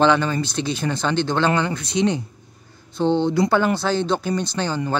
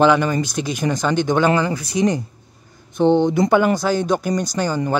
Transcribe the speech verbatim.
Wala namang investigation ng Sunday, wala nga ng opisina eh. So doon pa lang sa documents na yon, wala